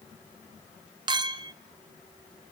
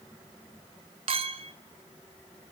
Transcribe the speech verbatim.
(no speech)